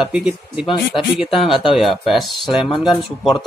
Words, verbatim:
Tapi kita, tapi kita nggak tahu ya, P S Sleman kan supporter